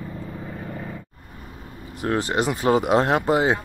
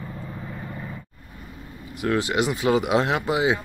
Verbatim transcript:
So, das Essen flattert auch herbei.